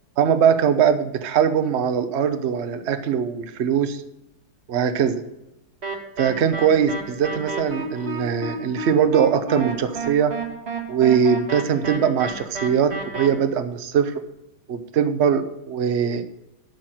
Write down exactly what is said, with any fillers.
هما بقى كانوا بقى بتحاربهم على الأرض وعلى الأكل والفلوس وهكذا. فكان كويس بالذات مثلا ال- اللي فيه برضه أكتر من شخصية، وباسم تبقى مع الشخصيات وهي بادئة من الصفر وبتكبر،